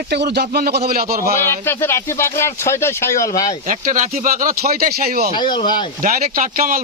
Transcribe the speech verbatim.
একটা গরু জাতমান কথা বলি আতর ভাই, একটা আছে রাতি পাকড়া আর ছয়টা শাইওয়াল ভাই, একটা রাতি পাকড়া ছয়টা শাইওয়াল শাইওয়াল ভাই, ডাইরেক্ট টাটকা মাল।